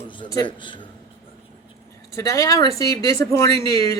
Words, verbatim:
To- Today I received disappointing news